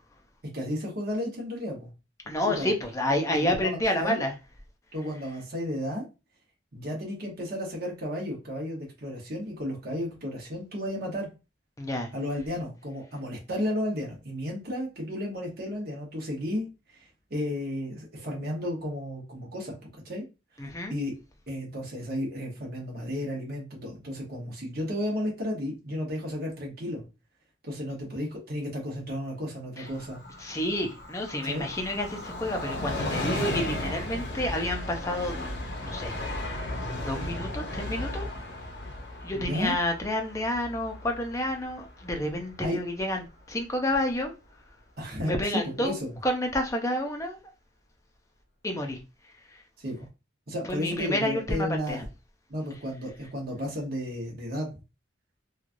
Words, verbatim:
Es que así se juega leche en realidad, po. No, sí, Tú, pues ahí, ahí porque tú aprendí a la avanzáis, mala. tú cuando avanzáis de edad, ya tenés que empezar a sacar caballos, caballos de exploración, y con los caballos de exploración tú vas a matar Ya. a los aldeanos, como a molestarle a los aldeanos. Y mientras que tú les molestes a los aldeanos, tú seguís eh, farmeando como, como cosas, pues, ¿cachai? Ujú. Y eh, entonces ahí eh, farmeando madera, alimento, todo. Entonces, como si yo te voy a molestar a ti, yo no te dejo sacar tranquilo. Entonces no te podéis, co- tenés que estar concentrado en una cosa, en otra cosa. Sí, no, sí, me ¿Cachai? imagino que así se juega, pero cuando te digo que literalmente habían pasado, no sé, dos minutos, tres minutos, yo ¿Ya? tenía tres aldeanos, cuatro aldeanos, de repente veo Ay, que llegan cinco caballos, me sí, pegan pues por dos eso. cornetazos a cada uno y morí. Sí, pues. O sea, Fue por mi eso te digo, primera y pero última es partida. una. No, pues cuando, es cuando pasan de, de edad.